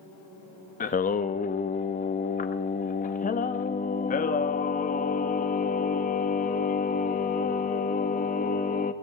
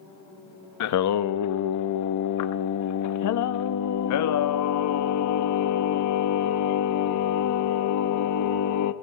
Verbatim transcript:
Hello. Hello. Hello.